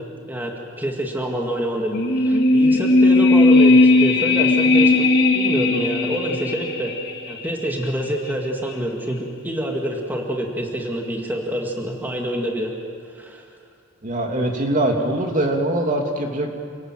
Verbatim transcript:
Yani PlayStation almanla oynamanı. Bilgisayarı televizyon bağlamayı diye söylersen keşke bilmiyorum ya. O da bir seçenek de. Yani PlayStation kadar zevk vereceğini sanmıyorum. Çünkü illa bir grafik farkı oluyor PlayStation'la bilgisayar arasında. Aynı oyunda bile. Ya evet illa olur da yani ona da artık yapacak